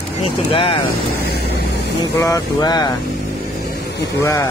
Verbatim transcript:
Ini tunggal, ini keluar dua, ini dua.